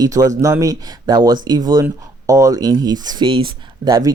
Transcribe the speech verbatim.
It was Naomi that was even all in his face. David